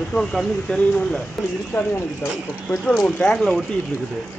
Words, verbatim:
Petrol கண்ணுக்கு தெரியணும் இல்லை இருக்கானே எனக்கு பெட்ரோல் ஒரு டேங்கில் ஒட்டிக்கிட்டு இருக்குது.